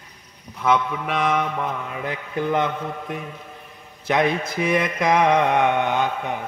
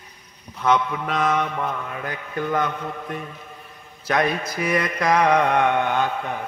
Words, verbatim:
ভাবনা আমার একলা হতে চাইছে একা একা